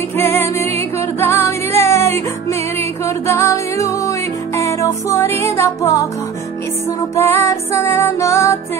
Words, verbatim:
Che mi ricordavi di lei, mi ricordavi di lui. Ero fuori da poco, mi sono persa nella notte.